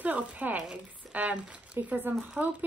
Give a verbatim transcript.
little pegs um, because I'm hoping